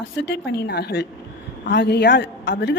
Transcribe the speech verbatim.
அசட்டை பண்ணினார்கள். ஆகையால் அவர்கள்